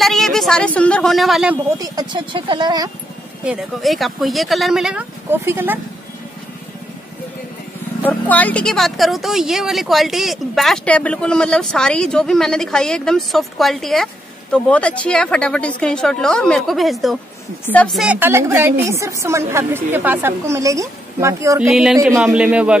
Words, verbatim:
तर ये भी सारे सुंदर होने वाले हैं, बहुत ही अच्छे अच्छे कलर हैं। ये देखो, एक आपको ये कलर मिलेगा, कॉफी कलर। और क्वालिटी की बात करूँ तो ये वाली क्वालिटी बेस्ट है बिल्कुल, मतलब सारी जो भी मैंने दिखाई है एकदम सॉफ्ट क्वालिटी है, तो बहुत अच्छी है। फटाफट स्क्रीनशॉट लो और मेरे को भेज दो। सबसे अलग वैरायटी सिर्फ सुमन फैब्रिक्स के पास आपको मिलेगी, बाकी और लीलन के मामले में